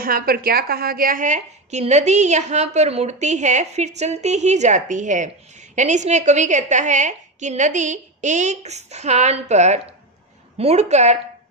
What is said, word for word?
यहाँ पर क्या कहा गया है कि नदी यहाँ पर मुड़ती है फिर चलती ही जाती है। यानी इसमें कवि कहता है कि नदी एक स्थान पर मुड़कर